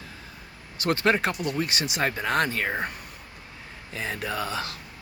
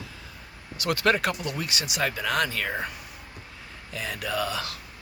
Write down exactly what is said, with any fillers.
So it's been a couple of weeks since I've been on here, and uh,